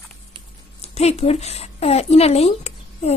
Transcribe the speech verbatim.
paper uh, in a link uh,